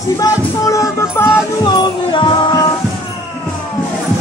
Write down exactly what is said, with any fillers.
Si Macron le veut pas, nous on est là.